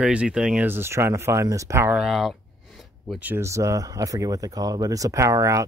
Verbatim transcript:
Crazy thing is, is trying to find this power out, which is, uh, I forget what they call it, but it's a power out